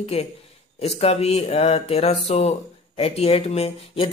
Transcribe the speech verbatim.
के इसका भी तेरह सौ अट्ठासी में ये